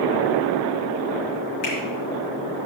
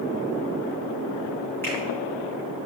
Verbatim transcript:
(no speech)